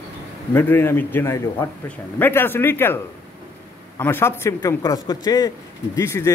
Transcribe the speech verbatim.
মেডোরিনামিড generally what patient মেটাস little আমার সব symptom cross করছে দিস ইজ